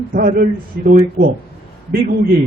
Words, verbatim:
탈을 시도했고 미국이